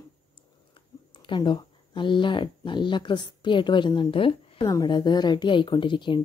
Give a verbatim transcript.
കണ്ടോ, നല്ല നല്ല ക്രിസ്പി ആയിട്ട് വരുന്നുണ്ട്. നമ്മുടെ അത് റെഡി ആയിക്കൊണ്ടിരിക്കുകയാണ്.